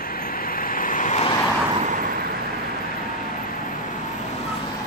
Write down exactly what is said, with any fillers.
(no speech)